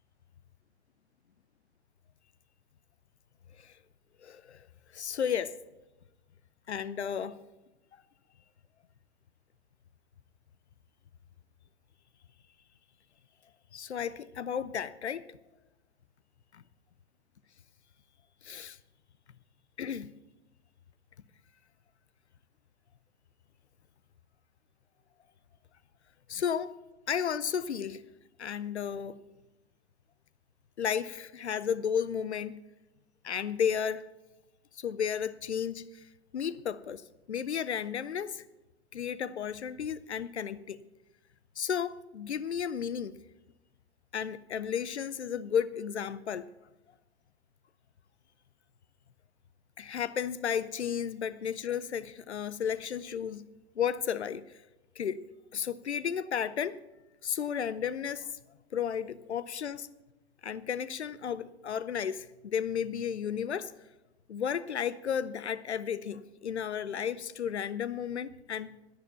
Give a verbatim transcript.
So yes, and uh, so I think about that, right? So I also feel, and uh, life has a those moment, and they are so where a change meet purpose. Maybe a randomness create opportunities and connecting. So give me a meaning, and evolutions is a good example. Happens by chance, but natural sec- uh, selection choose what survive. Create. So creating a pattern, so randomness provide options and connection org- organize. There may be a universe work like uh, that everything in our lives to random moment and